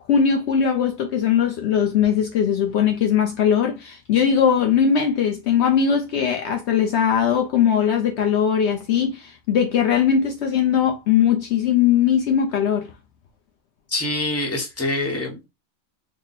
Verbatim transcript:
junio, julio, agosto, que son los, los meses que se supone que es más calor, yo digo, no inventes, tengo amigos que hasta les ha dado como olas de calor y así, de que realmente está haciendo muchísimo calor. Sí, este,